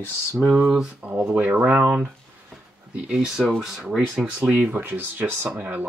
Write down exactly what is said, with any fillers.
Smooth all the way around. The ASOS racing sleeve, which is just something I love.